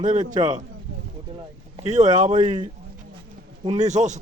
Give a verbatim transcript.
ਦੇ ਵਿੱਚ ਕੀ ਹੋਇਆ ਬਈ ਉੱਨੀ ਸੌ